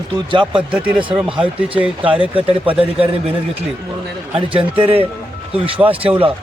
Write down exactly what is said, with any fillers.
तू ज्या पद्धतीने सर्व महायुतीचे कार्यकर्ते आणि पदाधिकाऱ्यांनी मेहनत घेतली आणि जनतेने तू विश्वास ठेवला